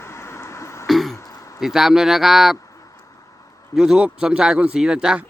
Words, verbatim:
ติดตามเลยนะครับ YouTube สมชายคนศรีนะจ๊ะ